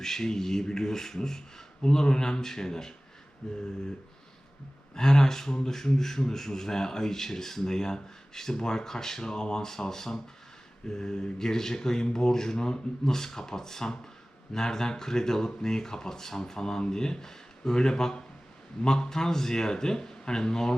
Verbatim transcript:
bir şey yiyebiliyorsunuz. Bunlar önemli şeyler. Ee, her ay sonunda şunu düşünmüyorsunuz veya ay içerisinde ya işte bu ay kaç lira avans alsam, e, gelecek ayın borcunu nasıl kapatsam, nereden kredi alıp neyi kapatsam falan diye. Öyle bakmaktan ziyade hani normal